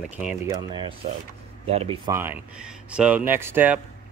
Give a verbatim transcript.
the candy on there, so that'll be fine. So next step,